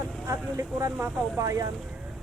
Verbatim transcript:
at lilikuran mga kaubayan.